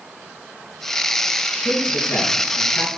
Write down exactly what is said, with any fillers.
Take the test.